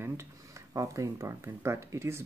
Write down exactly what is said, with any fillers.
of the environment, but it is